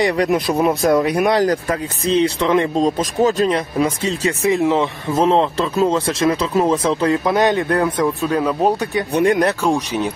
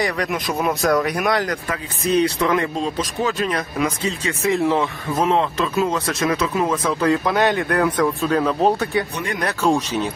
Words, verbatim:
Видно, що воно все оригінальне, так як з цієї сторони було пошкодження. Наскільки сильно воно торкнулося чи не торкнулося отої панелі, дивимося от сюди на болтики. Вони не кручені.